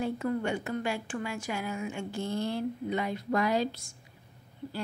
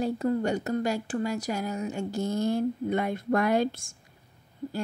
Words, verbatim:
Welcome back to my channel again, Life Vibes.